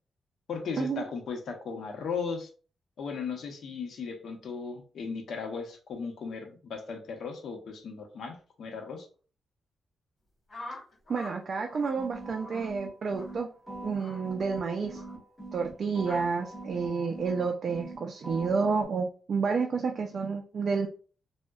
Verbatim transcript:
porque esa está Ujú. compuesta con arroz, o bueno, no sé si, si de pronto en Nicaragua es común comer bastante arroz o pues normal comer arroz. Bueno, acá comemos bastante productos mm, del maíz, tortillas, eh, elotes cocido o varias cosas que son del